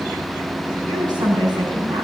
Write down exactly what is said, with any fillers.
Some are saying that.